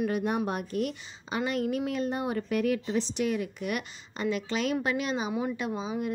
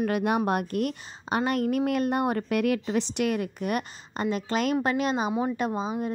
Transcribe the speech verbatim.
தான் பாக்கி. ஆனால் இனிமேல் தான் ஒரு பெரிய ட்விஸ்டே இருக்குது. அந்த கிளைம் பண்ணி அந்த அமௌண்ட்டை வாங்குறது